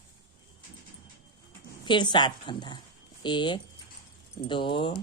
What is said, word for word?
फिर सात फंदा, एक दो